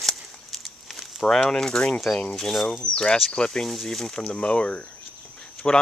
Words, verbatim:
brown and green things, you know, grass clippings, even from the mower.